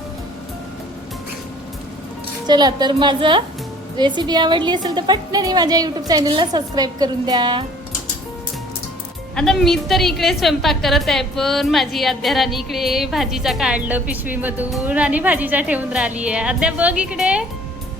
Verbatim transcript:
चला तर माझं रेसिपी आवडली असेल तर पटकन माझ्या यूट्यूब चॅनलला सबस्क्राईब करून द्या. आता मी तर इकडे स्वयंपाक करत आहे, पण माझी आद्या राणी इकडे भाजीचा काढलं पिशवीमधून आणि भाजीचा ठेवून राहिली आहे. आद्या बघ इकडे,